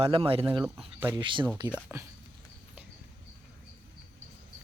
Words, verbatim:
പല മരുന്നുകളും പരീക്ഷിച്ച് നോക്കിയതാണ്.